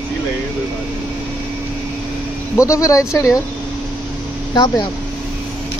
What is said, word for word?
वो तो फिर राइट साइड है, यहाँ पे आप